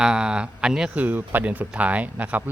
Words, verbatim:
อ่าอันนี้คือประเด็นสุดท้ายนะครับ